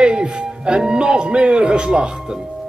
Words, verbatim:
En nog meer geslachten.